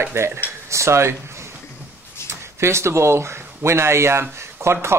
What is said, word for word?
like that. So first of all, when a um, quadcopter